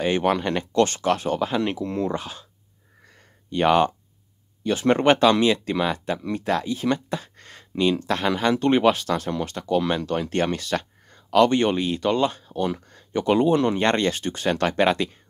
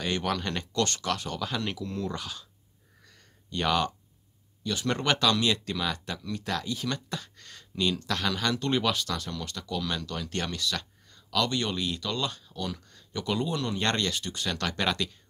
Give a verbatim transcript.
ei vanhene koskaan, se on vähän niin kuin murha. Ja jos me ruvetaan miettimään, että mitä ihmettä, niin tähänhän tuli vastaan semmoista kommentointia, missä avioliitolla on joko luonnonjärjestykseen tai peräti